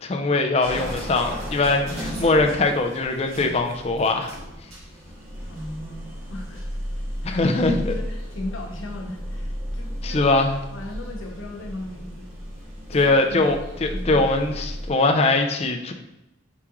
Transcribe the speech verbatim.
称谓要用得上，一般默认开口就是跟对方说话。挺搞笑的。是吧？玩了这么久不知道对方名字。这就就对我们我们还一起